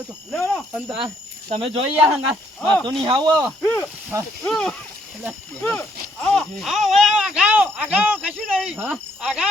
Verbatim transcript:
તમે જોઈ યા હંગા તો ની આવો આવો આવો આગાઓ આગાઓ કશું નહીં હા આગાઓ